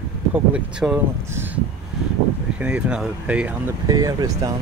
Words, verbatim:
public toilets. You can even have a pee, and the pier is down